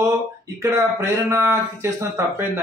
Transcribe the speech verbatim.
ఇక్కడ ప్రేరణ చేస్తున్న తప్పేందంటే